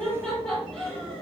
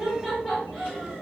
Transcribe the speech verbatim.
(no speech)